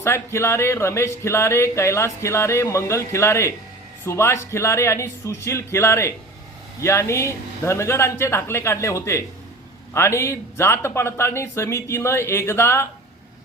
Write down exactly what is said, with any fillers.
साहेब खिलारे, रमेश खिलारे, कैलास खिलारे, मंगल खिलारे, सुभाष खिलारे आणि सुशील खिलारे यांनी धनगडांचे दाखले काढले होते आणि जात पडताळणी समितीनं एकदा